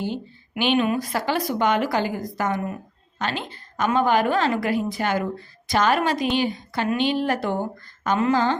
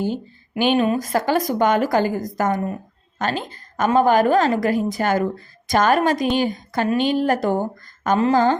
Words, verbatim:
నేను సకల శుభాలు కలిగిస్తాను అని అమ్మవారు అనుగ్రహించారు. చారుమతి కన్నీళ్లతో అమ్మ